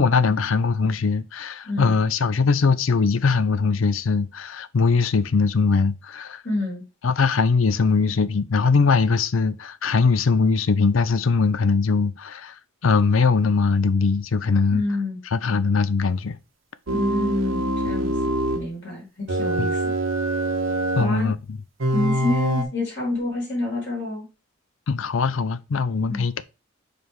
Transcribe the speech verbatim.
我那两个韩国同学，嗯呃，小学的时候只有一个韩国同学是母语水平的中文，嗯，然后他韩语也是母语水平，然后另外一个是韩语是母语水平，但是中文可能就，呃，没有那么流利，就可能嗯，卡卡的那种感觉。嗯，这样子，明白，还挺有意思。好啊，嗯嗯，今天也差不多了，先聊到这儿喽。嗯，好啊好啊，那我们可以改